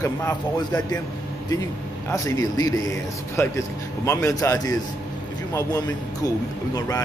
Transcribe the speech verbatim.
mouth always goddamn. Then you, I say you need to leave their ass like this. But my mentality is, if you're my woman, cool. We're gonna ride.